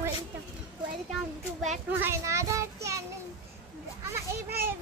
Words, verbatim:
Welcome, welcome to back to my another channel.